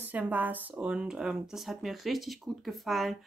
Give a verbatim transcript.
bisschen was und ähm, das hat mir richtig gut gefallen.